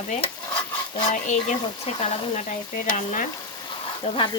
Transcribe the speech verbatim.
হবে। তো এই যে হচ্ছে কালাভুনা টাইপের রান্না। তো ভাবলাম